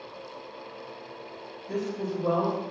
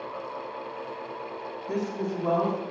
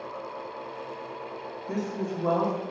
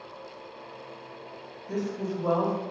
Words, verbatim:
this was well